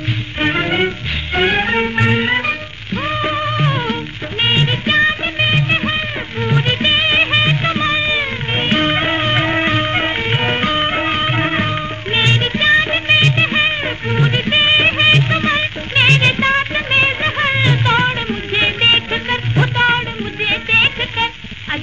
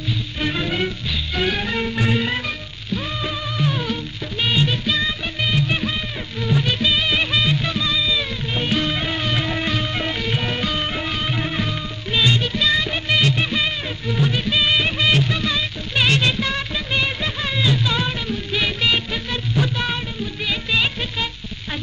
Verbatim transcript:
(no speech)